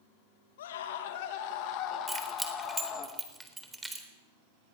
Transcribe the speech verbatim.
(no speech)